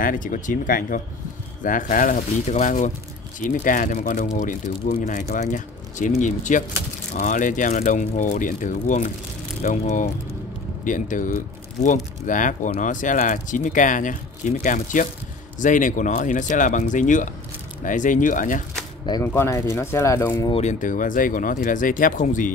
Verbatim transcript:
Giá thì chỉ có chín mươi cành thôi. Giá khá là hợp lý cho các bác luôn. chín mươi k cho một con đồng hồ điện tử vuông như này các bác nhá. chín mươi nghìn một chiếc. Đó, lên cho em là đồng hồ điện tử vuông này. Đồng hồ điện tử vuông, giá của nó sẽ là chín mươi k nhá, chín mươi k một chiếc. Dây này của nó thì nó sẽ là bằng dây nhựa. Đấy, dây nhựa nhá. Đấy, còn con này thì nó sẽ là đồng hồ điện tử và dây của nó thì là dây thép không gì.